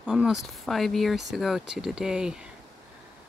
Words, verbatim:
Almost five years ago to the day,